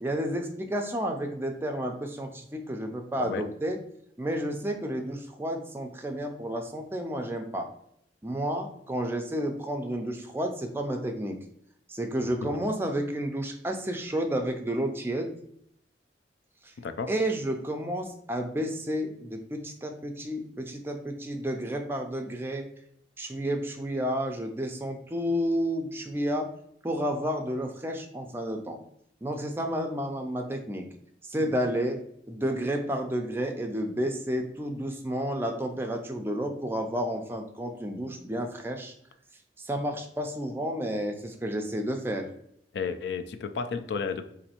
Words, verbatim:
Il y a des explications avec des termes un peu scientifiques que je ne peux pas Ouais. adopter, mais je sais que les douches froides sont très bien pour la santé. Moi, j'aime pas. Moi, quand j'essaie de prendre une douche froide, c'est comme une technique. C'est que je Mhm. commence avec une douche assez chaude avec de l'eau tiède D'accord. et je commence à baisser de petit à petit, petit à petit, degré par degré, pchouïa, pchouïa, je descends tout, pchouïa, pour avoir de l'eau fraîche en fin de temps. Donc c'est ça ma, ma, ma- ma technique, c'est d'aller degré par degré et de baisser tout doucement la température de l'eau pour avoir en fin de compte une douche bien fraîche. Ça marche pas souvent, mais c'est ce que j'essaie de faire. Et, et tu peux pas te le tolérer.